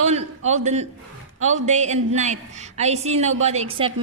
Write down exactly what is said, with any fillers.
All the all day and night I see nobody except